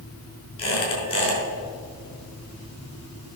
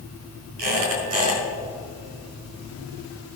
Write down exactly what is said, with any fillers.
(no speech)